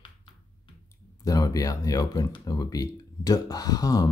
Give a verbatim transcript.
Then it would be out in the open. It would be D-hum.